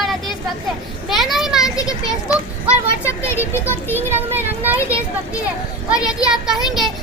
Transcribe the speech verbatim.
देशभक्त है। मैं नहीं मानती कि फेसबुक और व्हाट्सएप के डीपी को तीन रंग में रंगना ही देशभक्ति है। और यदि आप कहेंगे